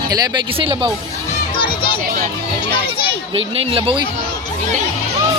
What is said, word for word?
eleven kasi labaw. Grade nine labaw eh.